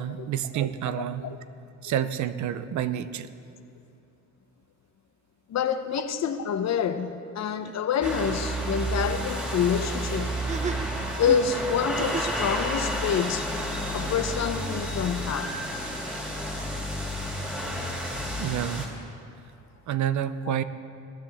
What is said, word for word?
distinct or uh, self-centered by nature. But it makes them aware, and awareness, when carried into relationship, is one of the strongest traits a person can have. Yeah. Another quite